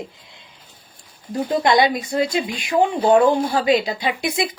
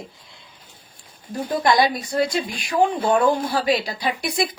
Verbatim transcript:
দুটো colour mix হয়েছে, ভীষণ গরম হবে এটা। Thirty six